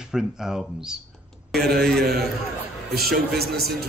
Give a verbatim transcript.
different albums. We had a, uh, a show business interview.